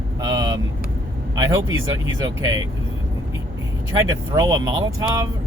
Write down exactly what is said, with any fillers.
Um, I hope he's he's okay. He, he tried to throw a Molotov